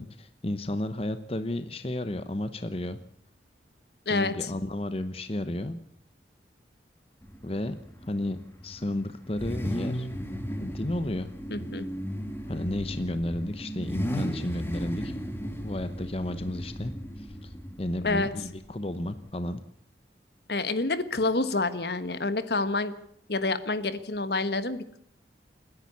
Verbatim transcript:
İnsanlar hayatta bir şey arıyor, amaç arıyor, değil mi? Bir Evet. anlam arıyor, bir şey arıyor. Ve hani sığındıkları yer din oluyor. Hı hı. Hani ne için gönderildik? İşte imtihan için gönderildik. Bu hayattaki amacımız işte. E ne bileyim iyi Evet. bir kul olmak falan. E, elinde bir kılavuz var yani. Örnek alman ya da yapman gereken olayların bir